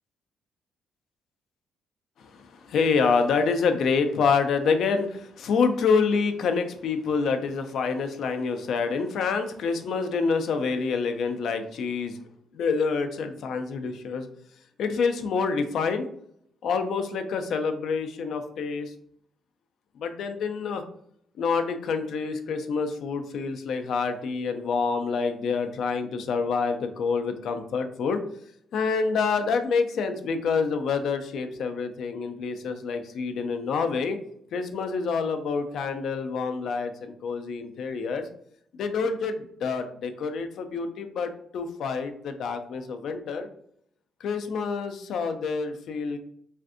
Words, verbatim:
Hey, uh, that is a great part. And again, food truly connects people. That is the finest line you said. In France, Christmas dinners are very elegant, like cheese, desserts, and fancy dishes. It feels more refined, almost like a celebration of taste. But then in uh, Nordic countries, Christmas food feels like hearty and warm, like they are trying to survive the cold with comfort food. And uh, that makes sense because the weather shapes everything. In places like Sweden and Norway, Christmas is all about candle, warm lights, and cozy interiors. They don't just uh, decorate for beauty, but to fight the darkness of winter. Christmas uh, there feel